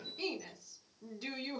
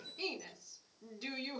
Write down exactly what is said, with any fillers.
Penis. Do you